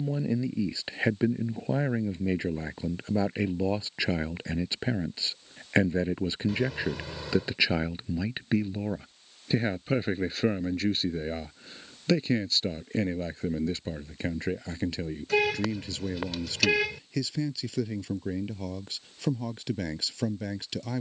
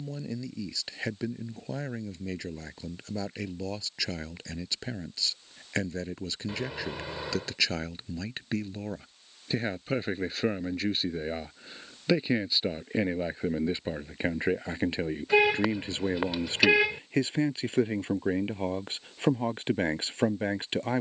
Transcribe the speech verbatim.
Someone in the East had been inquiring of Major Lackland about a lost child and its parents, and that it was conjectured that the child might be Laura. "See how perfectly firm and juicy they are. They can't start any like them in this part of the country, I can tell you." Dreamed his way along the street, his fancy flitting from grain to hogs, from hogs to banks, from banks to eye